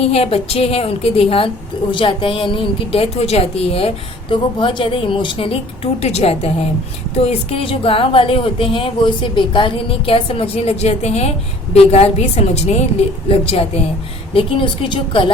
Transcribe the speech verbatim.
है, बच्चे हैं, उनके देहांत हो जाता है यानी उनकी डेथ हो जाती है तो वो बहुत ज़्यादा इमोशनली टूट जाता है। तो इसके लिए जो गांव वाले होते हैं वो इसे बेकार ही नहीं क्या समझने लग जाते हैं, बेकार भी समझने लग जाते हैं। लेकिन उसकी जो कला